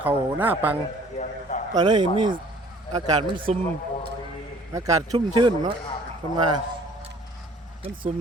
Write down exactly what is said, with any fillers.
เขาหน้าปังก็เลยมีอากาศมันซุ่มอากาศชุ่มชื่นเนาะขึ้นมามันซุ่ม